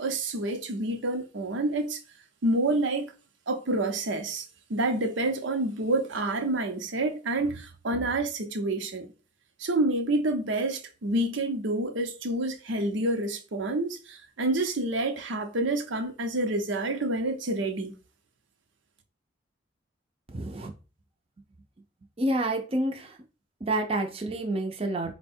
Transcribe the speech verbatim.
a switch we turn on. It's more like a process that depends on both our mindset and on our situation. So maybe the best we can do is choose healthier response and just let happiness come as a result when it's ready. Yeah, I think that actually makes a lot